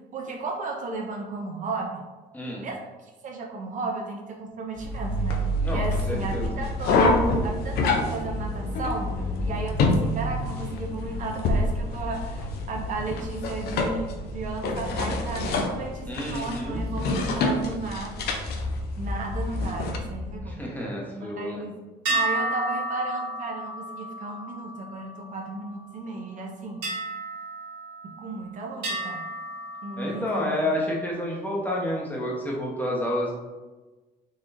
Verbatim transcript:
Porque como eu tô levando como hobby, hum. mesmo que seja como hobby, eu tenho que ter comprometimento, né? Não, e assim, a vida toda, a vida toda fazendo natação, e aí eu tô assim, caraca, não consegui evoluir nada, parece que eu tô a, a, a Letícia de, de anos atrás, a Letícia de nossa, não evoluiu nada, nada no nada, sempre. Aí eu tava reparando, cara, eu não conseguia ficar um minuto, agora eu tô quatro minutos e meio, e assim, com muita luta, tá? Então, é, achei questão de voltar mesmo, igual que você voltou às aulas